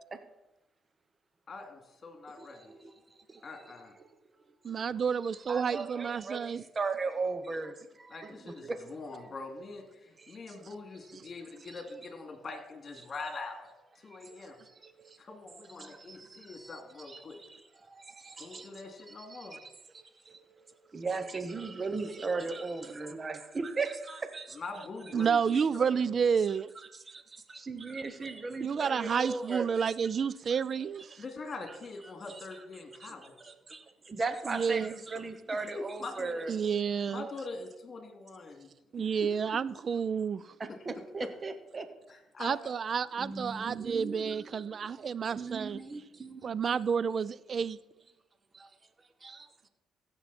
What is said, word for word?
I am so not ready. Uh-uh. My daughter was so hyped for my son. Really started over. Like, this shit is warm, bro. Me and, me and Boo used to be able to get up and get on the bike and just ride out. two A M Come on, we're going to A C or something real quick. Can't do that shit no more. Yes, and you really started over. Like, my Boo. Really no, you really did. She did. She really. You got a high schooler. Like, is you serious? Bitch, I got a kid on her third year in college. That's why yeah. I said you really started over. Yeah. My daughter is twenty-one. Yeah, I'm cool. I thought I, I thought I did bad because I had my son when my daughter was eight.